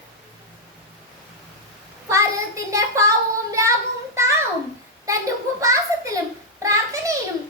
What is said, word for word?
ഭാരതത്തിന്റെ ഭാവവും രാഗവും താവും തന്റെ ഉപവാസത്തിലും പ്രാർത്ഥനയിലും